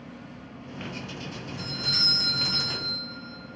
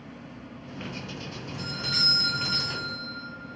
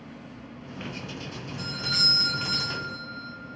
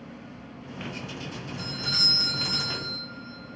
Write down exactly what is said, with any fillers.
(no speech)